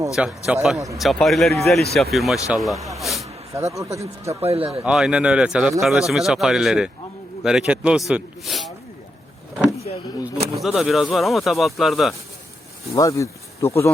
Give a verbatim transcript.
Ça çapa çapariler güzel iş yapıyor maşallah. Sedat Ortaç'ın çaparileri. Aynen öyle. Sedat Eline kardeşimin Sedat çaparileri. Kardeşim. Bereketli olsun. Buzluğumuzda da biraz var ama tabi altlarda. Var bir dokuz on